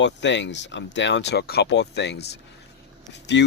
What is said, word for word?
Things. I'm down to a couple of things. Few